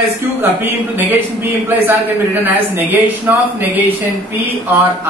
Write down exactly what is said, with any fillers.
Cube, uh, P negation P implies R can be written as negation of negation P or